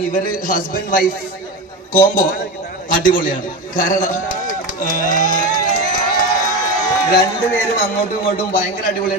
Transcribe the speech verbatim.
ഇവര് husband wife combo അടിപൊളിയാണ്. കാരണം രണ്ടുപേരും അങ്ങോട്ടും ഇങ്ങോട്ടും ഭയങ്കര അടിപൊളിയാണ്.